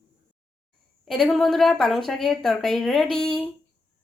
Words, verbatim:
এই দেখুন বন্ধুরা, পালং শাকের তরকারি রেডি।